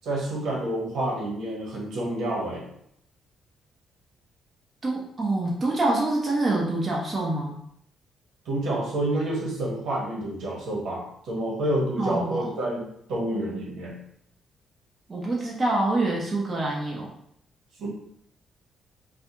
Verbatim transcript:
在苏格兰的文化里面很重要诶。独哦，独角兽是真的有独角兽吗？独角兽应该就是神话里面独角兽吧？怎么会有独角兽哦，在动物园里面？我不知道，我以为苏格兰有。苏